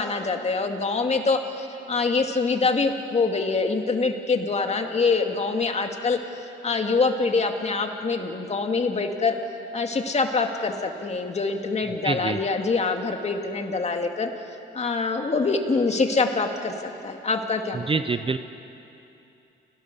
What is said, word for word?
माना जाता है और गाँव में तो अ, ये सुविधा भी हो गई है इंटरनेट के द्वारा ये गाँव में आजकल अ, युवा पीढ़ी अपने आप में गाँव में ही बैठकर अ, शिक्षा प्राप्त कर सकते हैं। जो इंटरनेट जी, जी। दलाल या जी हाँ, घर पे इंटरनेट दला लेकर अ, वो भी शिक्षा प्राप्त कर सकता है। आपका क्या जी, मानना जी, है? बिल